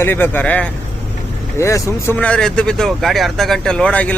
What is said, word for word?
ಕಲಿಬೇಕಾರೆ ಏ ಸುಮ್ ಸುಮ್ಮನಾದ್ರೆ ಎದ್ದು ಬಿದ್ದು ಗಾಡಿ ಅರ್ಧ ಗಂಟೆ ಲೋಡ್ ಆಗಿಲ್ಲ.